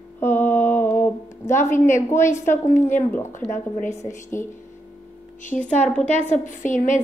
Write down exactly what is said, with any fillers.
Uh, David Negoi stă cu mine în bloc, dacă vrei să știi. Și s-ar putea să filmez